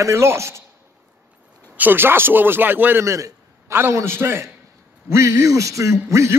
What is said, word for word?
and they lost. So Joshua was like, wait a minute, I don't understand. We used to, we used